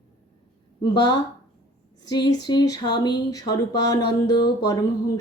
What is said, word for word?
বা শ্রী শ্রী স্বামী স্বরূপানন্দ পরমহংস